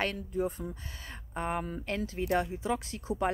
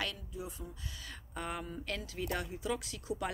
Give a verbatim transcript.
sein dürfen. Ähm, entweder Hydroxycobalamin